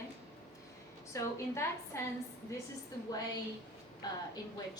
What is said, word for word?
So in that sense, this is the way uh, in which